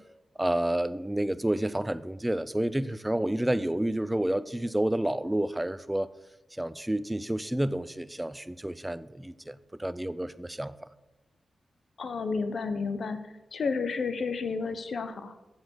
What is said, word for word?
呃，那个做一些房产中介的。所以这个时候我一直在犹豫，就是说我要继续走我的老路，还是说想去进修新的东西，想寻求一下你的意见，不知道你有没有什么想法？哦，明白明白，确实是，这是一个需要好